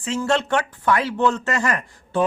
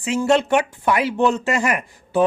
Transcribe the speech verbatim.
Single cut file बोलते हैं। तो